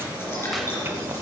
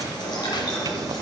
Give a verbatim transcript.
(no speech)